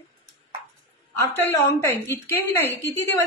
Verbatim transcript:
after long time, इतकेही नाही, किती दिवस